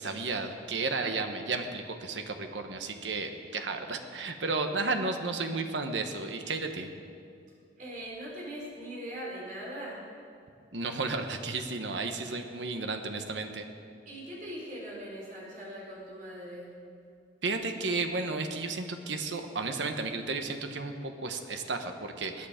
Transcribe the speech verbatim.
sabía que era, ya me, ya me explicó que soy Capricornio, así que ya, ¿verdad? Pero nada, no, no soy muy fan de eso. ¿Y qué hay de ti? Eh, ¿no tenés ni idea de nada? No, la verdad que sí, no, ahí sí soy muy ignorante, honestamente. ¿Y qué te dijeron en esa charla con tu madre? Fíjate que, bueno, es que yo siento que eso, honestamente, a mi criterio, siento que es un poco es- estafa, porque